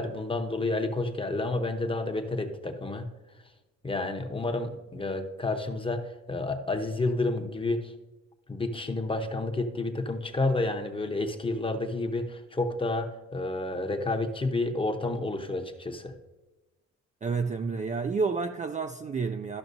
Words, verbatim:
Bundan dolayı Ali Koç geldi ama bence daha da beter etti takımı. Yani umarım e, karşımıza e, Aziz Yıldırım gibi bir kişinin başkanlık ettiği bir takım çıkar da yani böyle eski yıllardaki gibi çok daha e, rekabetçi bir ortam oluşur açıkçası. Evet Emre, ya iyi olan kazansın diyelim ya.